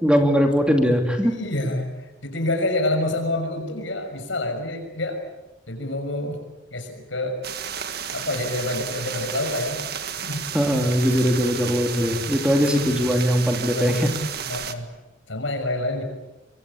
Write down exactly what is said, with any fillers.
nggak mau ngerepotin dia. Iya, ditinggalin aja kalau masa mau ambil untung ya bisa lah. Jadi dia jadi mau mau ngasih ke apa ya dia bajak bajak laut lah ya. Heeh, jadi raja bajak laut dulu. Itu aja sih tujuan yang paling dia pengen. Sama yang lain-lain